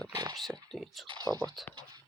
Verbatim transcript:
пятьдесят яйцо. Побат.